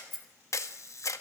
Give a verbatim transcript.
(no speech)